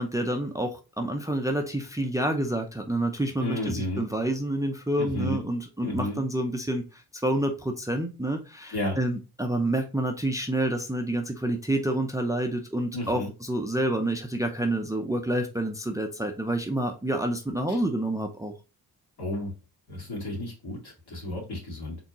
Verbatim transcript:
Und der dann auch am Anfang relativ viel „ja“ gesagt hat, ne? Natürlich, man möchte sich Mhm. beweisen in den Firmen, ne, Mhm. und und macht dann Mhm. so 'n bisschen zweihundert Prozent, ne? Ja. Ähm, aber merkt man natürlich schnell, dass, ne, die ganze Qualität darunter leidet und auch Mhm. so selber, ne? Ich hatte gar keine so Work-Life-Balance zu der Zeit, ne, weil ich immer, ja, alles mit nach Hause genommen habe auch. Oh, das ist natürlich nicht gut. Das ist überhaupt nicht gesund.